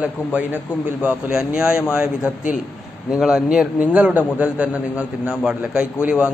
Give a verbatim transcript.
ലക്കും ബൈനക്കും ബിൽ ബാത്തിൽ, അന്യായമായ വിധത്തിൽ നിങ്ങൾ അന്യ നിങ്ങളുടെ മുതൽ തന്നെ നിങ്ങൾ തിന്നാൻ പാടില്ല. കൈക്കൂലി വാങ്ങി